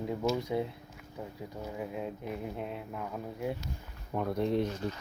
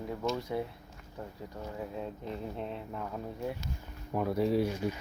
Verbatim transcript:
બહુ છે તો હજુ તો જઈને નાવાનું છે, મોડું થઈ ગયું છે.